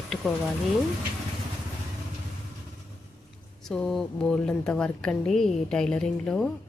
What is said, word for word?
పెట్టుకోవాలి. సో బోల్డ్ అంత వర్క్ అండి టైలరింగ్లో.